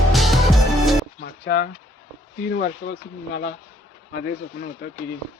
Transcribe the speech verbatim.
मागच्या तीन वर्षापासून मला माझं स्वप्न होतं की